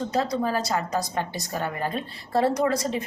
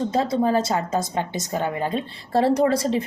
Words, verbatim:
सुद्धा तुम्हाला चार तास प्रॅक्टिस करावी लागेल, कारण थोडंसं डिफिकल्ट